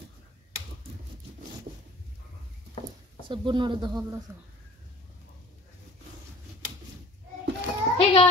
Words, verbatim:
सब नोड़े दो होला सा। Hey guys.